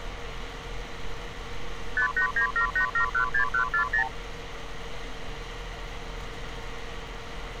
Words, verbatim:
(no speech)